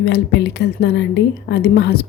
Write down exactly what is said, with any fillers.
ఇవాళ పెళ్ళికి వెళ్తున్నానండి. అది మా హస్బెండ్